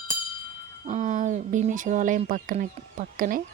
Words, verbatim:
భీమేశ్వర ఆలయం పక్కన పక్కనే